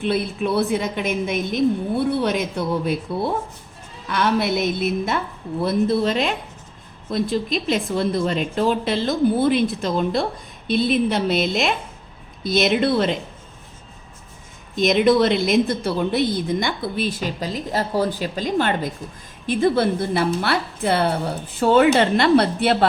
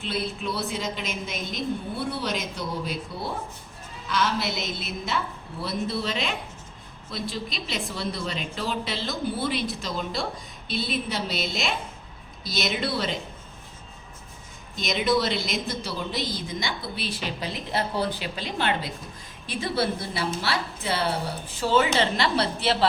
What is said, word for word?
ಇಲ್ಲಿ ಕ್ಲೋಸ್ ಇರೋ ಕಡೆಯಿಂದ ಇಲ್ಲಿ ಮೂರುವರೆ ತಗೋಬೇಕು. ಆಮೇಲೆ ಇಲ್ಲಿಂದ ಒಂದೂವರೆ ಒಂಚುಕ್ಕಿ ಪ್ಲಸ್ ಒಂದೂವರೆ ಟೋಟಲ್ಲು ಮೂರು ಇಂಚು ತಗೊಂಡು ಇಲ್ಲಿಂದ ಮೇಲೆ ಎರಡೂವರೆ ಎರಡೂವರೆ ಲೆಂತ್ ತೊಗೊಂಡು ಇದನ್ನು ವಿ ಶೇಪಲ್ಲಿ ಕೋನ್ ಶೇಪಲ್ಲಿ ಮಾಡಬೇಕು. ಇದು ಬಂದು ನಮ್ಮ ಶೋಲ್ಡರ್ನ ಮಧ್ಯ